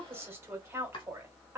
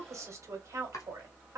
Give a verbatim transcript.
to account for it.